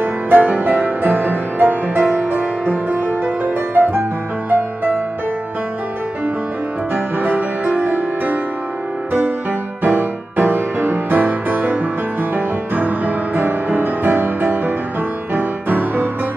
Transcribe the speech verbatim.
(no speech)